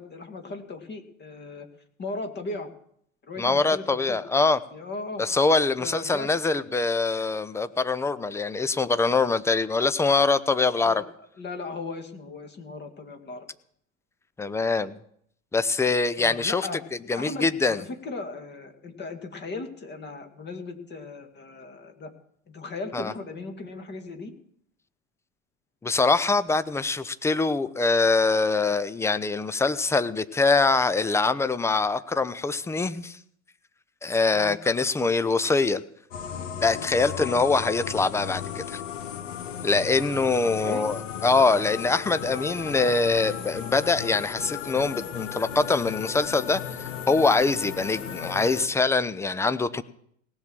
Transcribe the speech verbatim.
احمد خالد توفيق، آه، ما وراء الطبيعه، روايه ما احمد وراء خالد الطبيعة، توفيق. اه. اه اه بس هو آه، المسلسل ده نازل ب بارانورمال، يعني اسمه بارانورمال تقريبا، ولا اسمه ما وراء الطبيعة بالعربي؟ لا لا، هو اسمه هو اسمه ما وراء الطبيعه بالعربي. تمام. بس يعني شفت فلا جميل احمد على جدا. فكره، آه، انت انت تخيلت انا بمناسبه آه، آه، ده، انت تخيلت ان اه، احمد امين ممكن يعمل حاجه زي دي؟ بصراحة بعد ما شفت له آه يعني المسلسل بتاع اللي عمله مع أكرم حسني، آه اه كان اسمه ايه، الوصية. لا، اتخيلت ان هو هيطلع بقى بعد كده، لانه والله. اه لان احمد امين آه، ب- بدأ، يعني حسيت ان هو بت- انطلاقة من المسلسل ده هو عايز يبقى نجم، وعايز فعلا يعني عنده